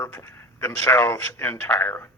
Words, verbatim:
themselves entire.